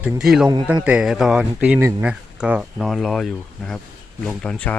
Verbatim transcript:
ถึงที่ลงตั้งแต่ตอนตีหนึ่งนะก็นอนรออยู่นะครับลงตอนเช้า